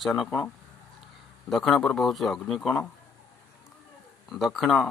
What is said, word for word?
ईशान कोण, दक्षिण पूर्व हूँ अग्निकोण, दक्षिण